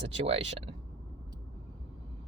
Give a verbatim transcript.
situation.